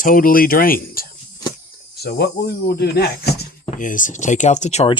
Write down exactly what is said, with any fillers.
totally drained. So what we will do next is take out the charger.